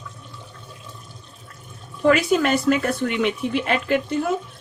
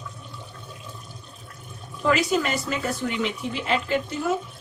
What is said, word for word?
थोड़ी सी मैं इसमें कसूरी मेथी भी ऐड करती हूँ